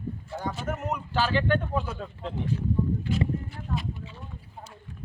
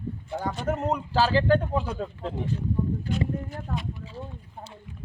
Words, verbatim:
আপনাদের মূল টার্গেটটাই তো পর্যটকদের নিয়ে।